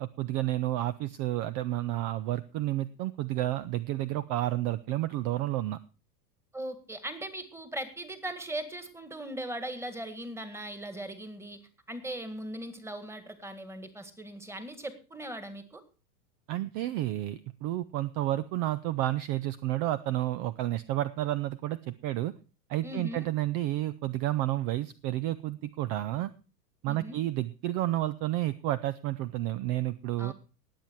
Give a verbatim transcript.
ఆహ్, కొద్దిగా నేను ఆఫీసు అంటే మన వర్క్ నిమిత్తం కొద్దిగా దగ్గర దగ్గర ఒక ఆరు వందల కిలోమీటర్ల దూరంలో ఉన్నా. ఓకే. అంటే మీకు ప్రతీదీ తను షేర్ చేసుకుంటూ ఉండేవాడా? ఇలా జరిగిందన్నా, ఇలా జరిగింది. అంటే ముందు నుంచి లవ్ మ్యాటర్ కానివ్వండి, ఫస్ట్ నుంచి అన్నీ చెప్పుకునేవాడా మీకు? అంటే ఇప్పుడు కొంతవరకు నాతో బానే షేర్ చేసుకున్నాడు. అతను ఒకళ్ళని ఇష్టపడుతున్నారన్నది కూడా చెప్పాడు. అయితే హుహు. ఏంటంటేనండి, కొద్దిగా మనం వయసు పెరిగే కొద్దీ కూడా హుహు. మనకి దగ్గరగా ఉన్న వాళ్ళతోనే ఎక్కువ అటాచ్‌మెంట్ ఉంటుంది. నేనిప్పుడు ఆ!